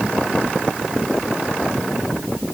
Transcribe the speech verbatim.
(no speech)